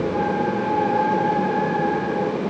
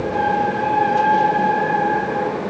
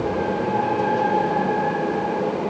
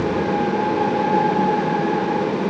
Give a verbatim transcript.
(no speech)